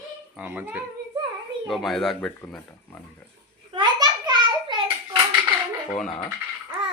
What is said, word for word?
మంచిగా ఇంకో మైదాకు పెట్టుకుందట మనకి ఫోనా